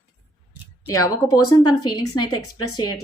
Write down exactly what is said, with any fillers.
Yeah ఒక person తన ఫీలింగ్స్ని అయితే ఎక్స్ప్రెస్ చేయట్లేదు.